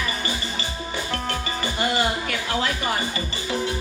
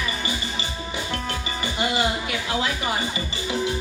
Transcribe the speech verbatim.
เออเก็บเอาไว้ก่อน